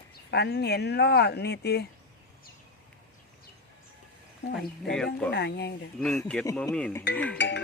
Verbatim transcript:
ฝันเห็นล้อนี่ตีฝันเรื่องขนาดใหญ่เด้อหนึ่งเก็ดบ่มี